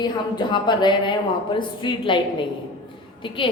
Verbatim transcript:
हम जहाँ पर रह रहे हैं वहाँ पर स्ट्रीट लाइट नहीं है, ठीक है।